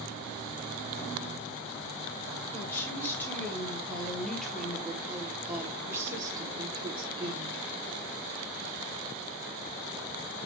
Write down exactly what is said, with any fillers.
She's trying to uh, retrain the reptilian body persistently to its being.